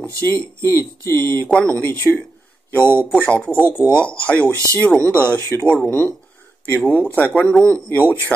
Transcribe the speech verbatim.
陇西以及关陇地区有不少诸侯国，还有西戎的许多戎，比如在关中有犬